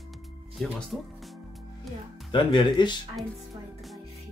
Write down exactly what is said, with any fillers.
Hier warst du? Ja. Dann werde ich eins, zwei, drei, vier.